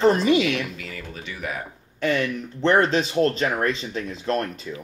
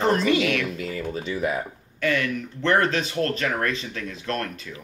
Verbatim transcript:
for me, being able to do that. And where this whole generation thing is going to,